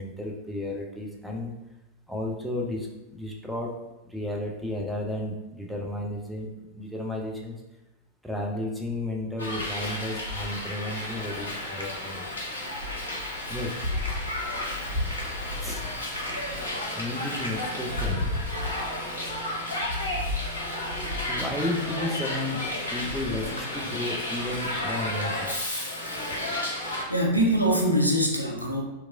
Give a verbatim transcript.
mental priorities and also dis- distort reality other than determinism, determinations, tracing mental blinders and preventing the response. Yes, moving to the next question. Why do some people resist to grow even when unhappy? Yeah, people often resist uh, growth